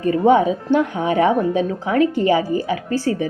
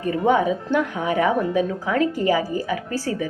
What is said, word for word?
ಗಿರುವ ರತ್ನ ಹಾರ ಒಂದನ್ನು ಕಾಣಿಕೆಯಾಗಿ ಅರ್ಪಿಸಿದರು.